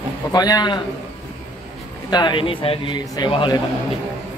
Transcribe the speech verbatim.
Pokoknya kita hari ini saya disewa oleh Bang Andi.